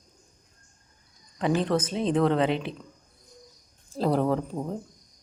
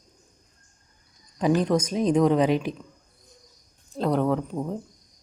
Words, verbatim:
பன்னீர் ரோஸில் இது ஒரு வெரைட்டி இல்லை ஒரு ஒரு பூவு.